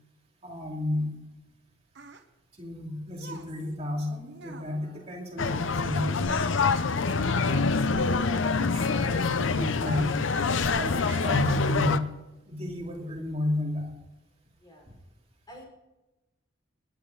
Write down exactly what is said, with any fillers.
um, to let's say thirty thousand. Depend, it depends on the location. They would earn more than that.